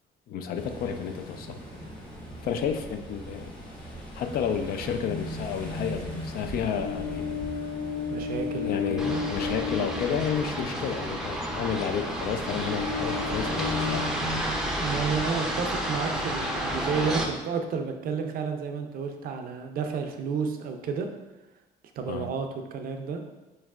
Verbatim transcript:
ومساعدتك واقف ان انت توصل. فانا شايف ان حتى لو الشركه نفسها او الهيئه نفسها فيها مشاكل يعني مشاكل او كده، يعني مش مشكله، اعمل اللي عليك خلاص. يعني انا متفق معاك في الجزئيه دي، كنت اكتر بتكلم فعلا زي ما انت قلت على دفع الفلوس او كده، التبرعات والكلام ده.